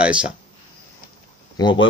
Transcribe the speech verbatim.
esa. Como podemos